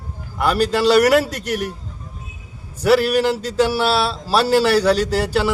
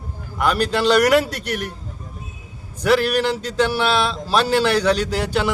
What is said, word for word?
आम्ही त्यांना विनंती केली, जर ही विनंती त्यांना मान्य नाही झाली तर याच्यानंतर